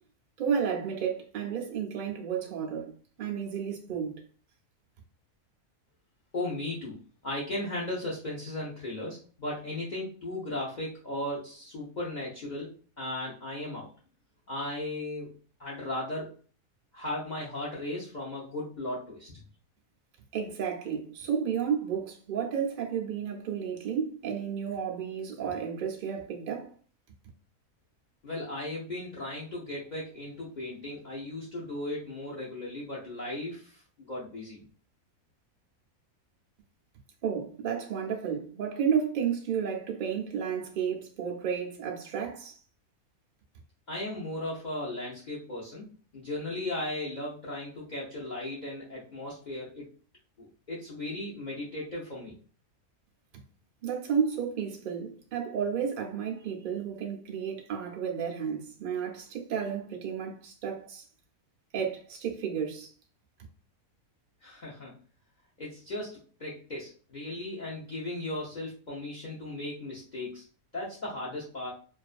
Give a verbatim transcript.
Though I'll admit it, I'm less inclined towards horror. I'm easily spooked. Oh, me too. I can handle suspenses and thrillers, but anything too graphic or supernatural, and I am out. I I'd rather have my heart race from a good plot twist. Exactly. So, beyond books, what else have you been up to lately? Any new hobbies or interests you have picked up? Well, I have been trying to get back into painting. I used to do it more regularly, but life got busy. Oh, that's wonderful. What kind of things do you like to paint? Landscapes, portraits, abstracts? I am more of a landscape person. Generally, I love trying to capture light and atmosphere. It it's very meditative for me. That sounds so peaceful. I've always admired people who can create art with their hands. My artistic talent pretty much stuck at stick figures. It's just practice, really, and giving yourself permission to make mistakes. That's the hardest part.